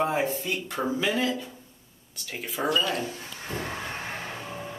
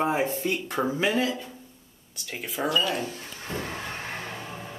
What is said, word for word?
Five feet per minute. Let's take it for a ride.